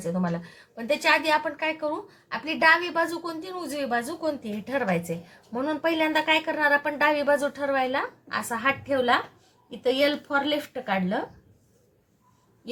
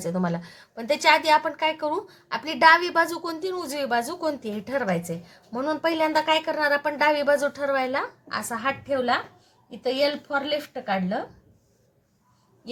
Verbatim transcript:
तुम्हाला, पण त्याच्या आधी आपण काय करू, आपली डावी बाजू कोणती आणि उजवी बाजू कोणती हे ठरवायचे. म्हणून पहिल्यांदा काय करणार आपण, डावी बाजू ठरवायला असा हात ठेवला, इथं एल फॉर लेफ्ट काढलं,